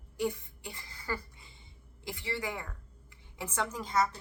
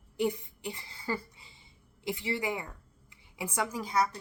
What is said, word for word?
if if if you're there and something happens